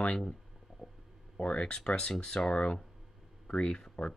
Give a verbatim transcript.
or expressing sorrow, grief, or